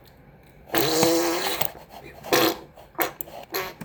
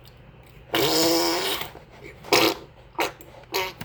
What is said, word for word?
(no speech)